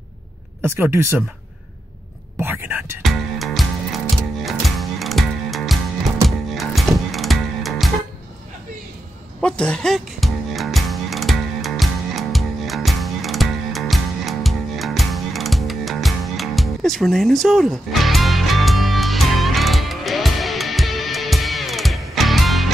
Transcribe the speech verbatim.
Let's go do some bargain hunting. What the heck? It's Renee and Isoda.